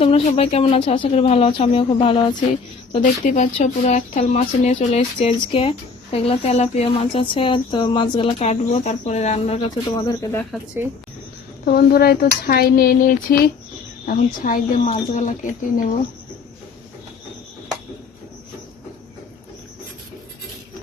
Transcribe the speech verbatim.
তোমরা সবাই কেমন আছো? আশা করি ভালো আছো, আমিও খুব ভালো আছি। তো দেখতেই পাচ্ছ পুরো এক থাল মাছ নিয়ে চলে এসেছি আজকে। এগুলো তেলাপিয়া মাছ আছে, তো মাছগুলো কাটবো, তারপরে রান্নার কাছে তোমাদেরকে দেখাচ্ছি। তো বন্ধুরা এই তো ছাই নিয়ে নিয়েছি, এখন ছাই দিয়ে মাছগুলো কেটে নেব।